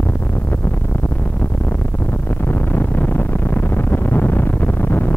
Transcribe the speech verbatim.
(no speech)